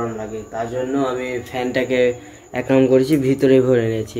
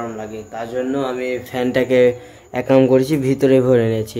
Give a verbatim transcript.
গরম লাগে, তার জন্য আমি ফ্যানটাকে এক কাম করেছি ভিতরে ভরে নিয়েছি।